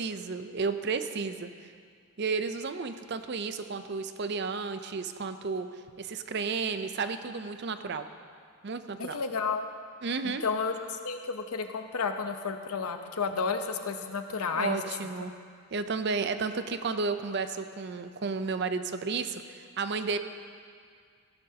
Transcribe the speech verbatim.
preciso, eu preciso. E eles usam muito, tanto isso, quanto esfoliantes, quanto esses cremes, sabe? Tudo muito natural. Muito natural. Que legal. Uhum. Então eu já sei o que eu vou querer comprar quando eu for pra lá, porque eu adoro essas coisas naturais. Ótimo. Eu também. É tanto que quando eu converso com, com o meu marido sobre isso, a mãe dele